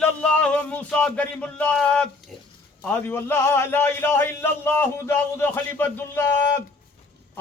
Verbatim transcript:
illallah Musa Karimullah Adi wallah la ilaha illallah Daud Khalifatullah